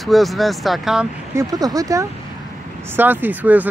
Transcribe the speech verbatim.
wheels events dot com. Can you put the hood down? Southeast Wheels